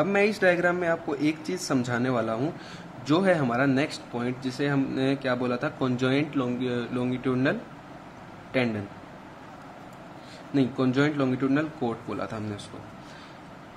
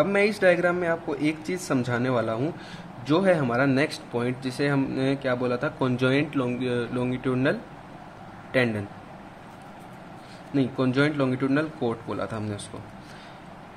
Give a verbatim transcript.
अब मैं इस डायग्राम में आपको एक चीज समझाने वाला हूं, जो है हमारा नेक्स्ट पॉइंट, जिसे हमने क्या बोला था, कॉन्जॉइंट लॉन्गिट्यूडनल टेंडन, नहीं कॉन्जॉइंट लॉन्गिट्यूडनल कोट बोला था हमने उसको।